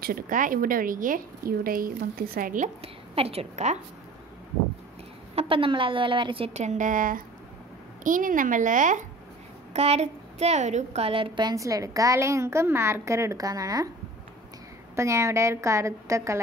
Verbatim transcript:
വരച്ചെടുക്കുക. ഇവിടെ ഒഴികെ ഇവിടെ ഈ മറ്റേ സൈഡിൽ വരച്ചെടുക്കുക. അപ്പം നമ്മൾ അതുപോലെ വരച്ചിട്ടുണ്ട്. ഇനി നമ്മൾ കറുത്ത ഒരു കളർ പെൻസിൽ എടുക്കുക, അല്ലെങ്കിൽ നിങ്ങൾക്ക് മാർക്കർ എടുക്കാവുന്നതാണ്. അപ്പോൾ ഞാൻ ഇവിടെ ഒരു കറുത്ത കളർ